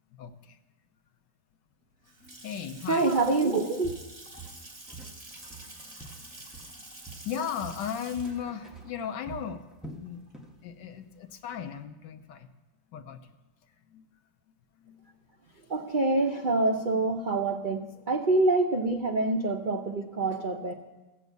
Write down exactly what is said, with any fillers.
Okay. Hey, Hi, hi. how are you? Yeah, I'm, uh, you know, I know mm, it, it, it's fine. I'm doing fine. What about you? Okay, uh, so how are things? I feel like we haven't uh, properly caught up.